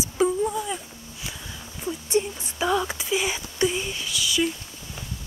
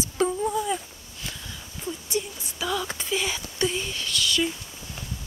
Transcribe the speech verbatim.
Была в один так две тысячи.